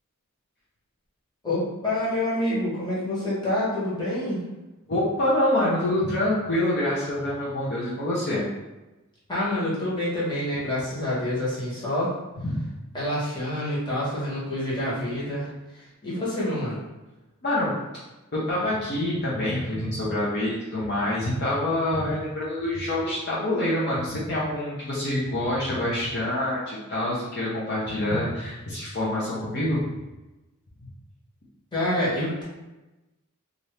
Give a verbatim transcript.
Opa, meu amigo, como é que você tá? Tudo bem? Opa, meu mano, tudo tranquilo, graças a meu bom Deus e com você. Ah, mano, eu tô bem também, né? Graças a Deus, assim, só relaxando e tal, fazendo coisas da vida. E você, meu mano? Mano, eu tava aqui também refletindo sobre a vida e tudo mais e tava relembrando dos jogos de tabuleiro, mano. Você tem algum que você gosta bastante e tal, se queira compartilhar essa informação comigo? Cara, eu